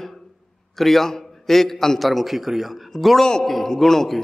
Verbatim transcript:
क्रिया, एक अंतर्मुखी क्रिया। गुणों की गुणों की